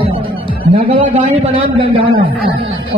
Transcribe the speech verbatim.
नगला गाई बनाम गंगारा।